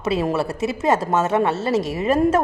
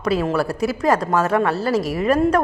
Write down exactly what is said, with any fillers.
அப்படி உங்களுக்கு திருப்பி அது மாதிரிலாம் நல்லா நீங்கள் இழந்த